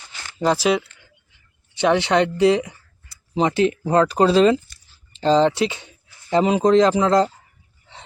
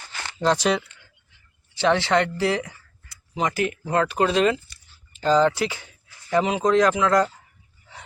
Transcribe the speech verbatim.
গাছের চারি সাইড দিয়ে মাটি ভরাট করে দেবেন। ঠিক এমন করেই আপনারা